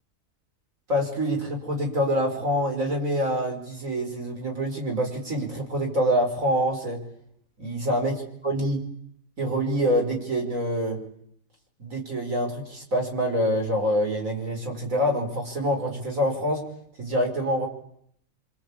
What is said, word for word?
Parce qu'il est très protecteur de la France. Il a jamais euh, dit ses, ses opinions politiques, mais parce que tu sais, il est très protecteur de la France. Il, c'est un mec qui relie, qui relie euh, dès qu'il y a une, euh, dès qu'il y a un truc qui se passe mal, euh, genre euh, il y a une agression, et cetera. Donc forcément, quand tu fais ça en France, c'est directement.